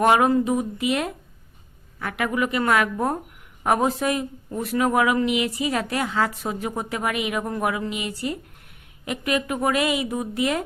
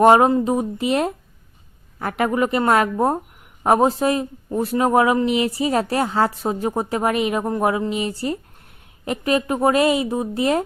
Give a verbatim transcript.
গরম দুধ দিয়ে আটাগুলোকে মাখবো। অবশ্যই উষ্ণ গরম নিয়েছি, যাতে হাত সহ্য করতে পারে এরকম গরম নিয়েছি। একটু একটু করে এই দুধ দিয়ে